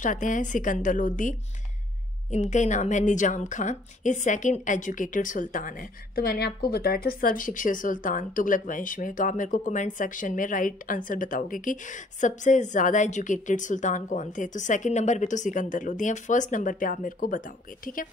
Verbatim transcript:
आते हैं सिकंदर लोदी, इनका नाम है निजाम खां, ये सेकंड एजुकेटेड सुल्तान है। तो मैंने आपको बताया था सर्व शिक्षित सुल्तान तुगलक वंश में, तो आप मेरे को कमेंट सेक्शन में राइट आंसर बताओगे कि सबसे ज़्यादा एजुकेटेड सुल्तान कौन थे। तो सेकंड नंबर पे तो सिकंदर लोदी हैं, फर्स्ट नंबर पे आप मेरे को बताओगे, ठीक है।